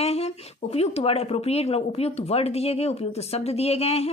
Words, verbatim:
हैं। उपयुक्त word appropriate मतलब उपयुक्त वर्ड दिए गए, उपयुक्त शब्द दिए गए हैं।